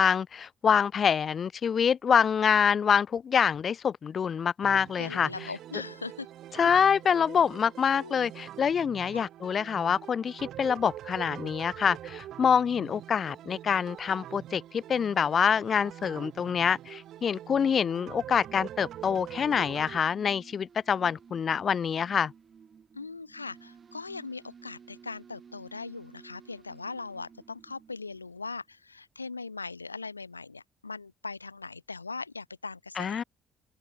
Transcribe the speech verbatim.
างวางแผนชีวิตวางงานวางทุกอย่างได้สมดุลมากๆเลยค่ะอใช่เป็นระบบมากๆเลยแล้วอย่างเงี้ยอยากรู้เลยค่ะว่าคนที่คิดเป็นระบบขนาดนี้อะค่ะมองเห็นโอกาสในการทำพรอเจกต์ที่เป็นแบบว่างานเสริมตรงเนี้ยเห็นคุณเห็นโอกาสการเติบโตแค่ไหนอะคะในชีวิตประจำวันคุณณวันนี้อะค่ะอืมค่ะก็ยังมีโอกาสในการเติบโตได้อยู่นะคะเพียงแต่ว่าเราอะจะต้องเข้าไปเรียนรู้ว่า trend ใหม่ๆหรืออะไรใหม่ๆเนี่ยมันไปทางไหนแต่ว่าอย่าไปตามกระแสอา